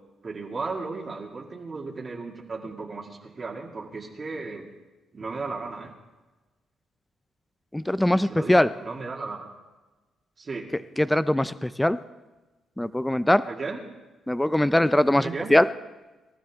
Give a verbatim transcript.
Pero igual, oiga, igual tengo que tener un trato un poco más especial, ¿eh? Porque es que no me da la gana, ¿eh? ¿Un trato más especial? No me da la gana. Sí. ¿Qué, qué trato más especial? ¿Me lo puedo comentar? ¿El qué? ¿Me puedo comentar el trato más especial?